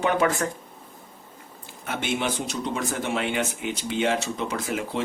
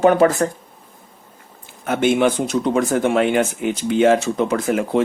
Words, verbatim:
પણ પડશે, આ બેમાં શું છૂટું પડશે તો માઇનસ એચ બી આર છૂટો પડશે, લખો